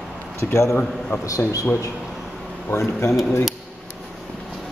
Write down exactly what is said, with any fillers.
together off the same switch or independently.